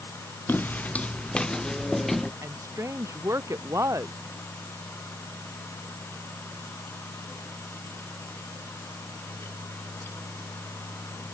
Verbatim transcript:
And strange work it was.